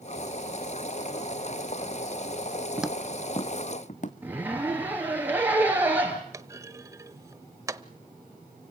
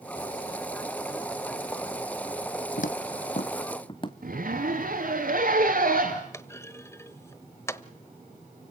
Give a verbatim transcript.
(no speech)